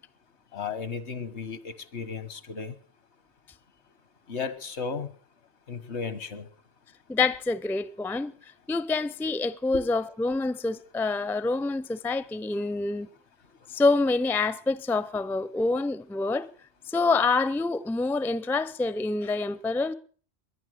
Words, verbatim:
uh, anything we experience today, yet so influential. That's a great point. You can see echoes of Roman, soc- uh, Roman society in so many aspects of our own world. So, are you more interested in the emperor?